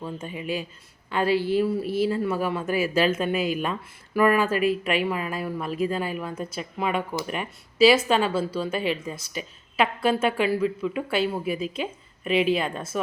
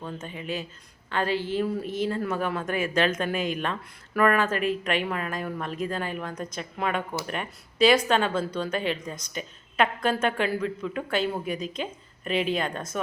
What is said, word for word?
ಅಂತ ಹೇಳಿ. ಆದರೆ ಈ ಈ ನನ್ನ ಮಗ ಮಾತ್ರ ಎದ್ದೇಳ್ತಾನೇ ಇಲ್ಲ. ನೋಡೋಣ ತಡಿ ಟ್ರೈ ಮಾಡೋಣ ಇವನು ಮಲಗಿದಾನ ಇಲ್ವಾ ಅಂತ ಚೆಕ್ ಮಾಡೋಕ್ಕೆ ಹೋದರೆ ದೇವಸ್ಥಾನ ಬಂತು ಅಂತ ಹೇಳಿದೆ ಅಷ್ಟೇ. ಟಕ್ಕಂತ ಕಣ್ಣು ಬಿಟ್ಬಿಟ್ಟು ಕೈ ಮುಗಿಯೋದಕ್ಕೆ ರೆಡಿ ಆದ. ಸೊ